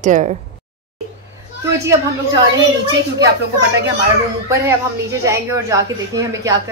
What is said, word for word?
तो जी अब हम लोग जा रहे हैं नीचे, क्योंकि आप लोगों को पता है कि हमारा रूम ऊपर है। अब हम नीचे जाएंगे और जाके देखेंगे हमें क्या